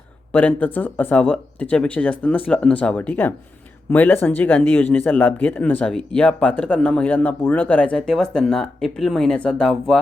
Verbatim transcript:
पर्यंतच असावं, त्याच्यापेक्षा जास्त नसला नसावं. ठीक आहे. महिला संजय गांधी योजनेचा लाभ घेत नसावी. या पात्रतांना महिलांना पूर्ण करायचा आहे, तेव्हाच त्यांना एप्रिल महिन्याचा दहावा